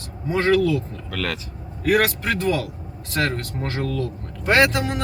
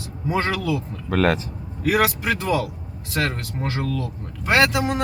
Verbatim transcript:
может лопнуть. Блять. И распредвал сервис может лопнуть. Поэтому